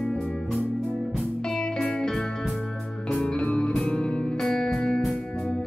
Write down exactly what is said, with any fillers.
(no speech)